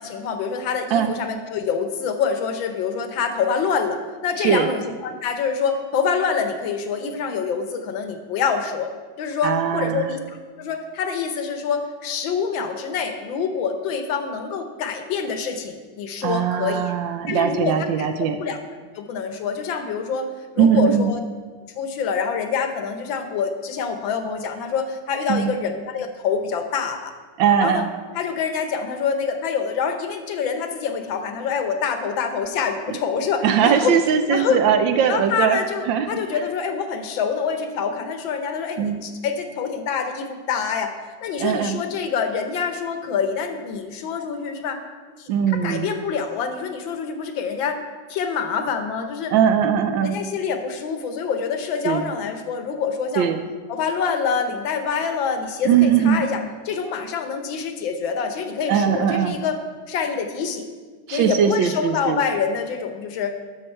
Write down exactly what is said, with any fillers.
情况，比如说他的衣服上面有油渍，或者说是比如说他头发乱了，那这两种是。情况下，就是说头发乱了你可以说，衣服上有油渍可能你不要说，就是说或者说你想，啊。就是说他的意思是说，十五秒之内，如果对方能够改变的事情，你说可以，啊，但了解了是如果他解了解。改变不了，就不能说。就像比如说，如果说嗯。你出去了，然后人家可能就像我之前我朋友跟我讲，他说他遇到一个嗯。人，他那个头比较大吧，然后呢，嗯。他就跟人家讲，他说那个他有的，然后因为这个人他自己也会调侃，他说哎我大头大头下雨不愁是吧？然后是是然后是是，呃，一个然后他呢就呃他就觉得说，哎我很熟呢，我也去调侃，他就说人家他说哎你哎这头挺大，这衣服搭呀，那你说你说嗯嗯。这个人家说可以，但你说出去是吧？他改变不嗯。了啊，你说你说出去不是给人家添麻烦吗？就是嗯嗯嗯嗯人家嗯。心里也不舒服，所以我觉得社交上是。来说，如果说像是。头发乱了、领带歪了，你鞋子可以擦一嗯。下，这种马上能及时解决的，其实你可以嗯说，这是一嗯嗯。个善意的提醒，其实是也不会是是收到外是是。人的这种就是